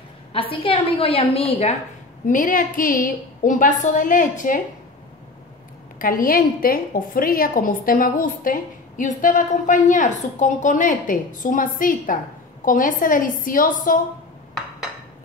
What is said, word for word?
Así que, amigos y amigas, mire aquí un vaso de leche caliente o fría, como usted me guste, y usted va a acompañar su conconete, su masita, con ese delicioso